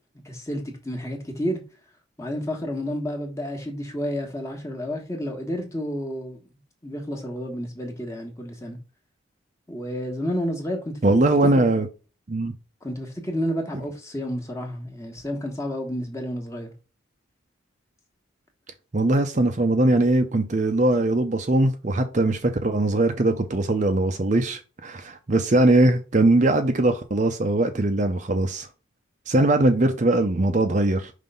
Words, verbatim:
كسلت كت- من حاجات كتير. وبعدين في اخر رمضان بقى ببدأ اشد شوية في العشر الاواخر لو قدرت، وبيخلص رمضان بالنسبة لي كده يعني كل سنة. وزمان وانا صغير كنت ف- والله بفتكر وانا مم. كنت بفتكر ان انا بتعب قوي في الصيام بصراحة، يعني الصيام كان صعب قوي بالنسبة لي وانا صغير. والله اصلا انا في رمضان يعني ايه كنت اللي هو يا دوب بصوم، وحتى مش فاكر وانا صغير كده كنت بصلي ولا ما بصليش. بس يعني ايه كان بيعدي كده وخلاص، او وقت لله وخلاص. بس يعني بعد ما كبرت بقى الموضوع اتغير.